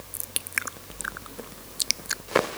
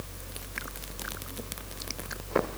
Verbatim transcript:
(no speech)